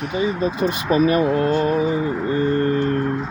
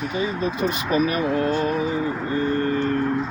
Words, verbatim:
Tutaj doktor wspomniał o yy,